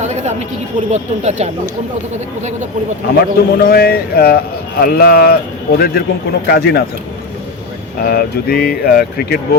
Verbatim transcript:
আপনি কি কি পরিবর্তনটা চান, কোন কোথায় কোথায় কোথায় পরিবর্তন? আমার তো মনে হয় আল্লাহ ওদের যেরকম কোনো কাজই না থাকে, যদি ক্রিকেট বোর্ড